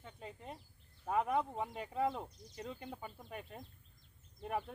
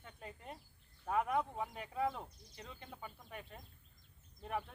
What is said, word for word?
చూసినట్లయితే దాదాపు వంద ఎకరాలు ఈ చెరువు కింద పండుతుంటాయి ఫ్రెండ్స్. మీరు అబ్జర్వ్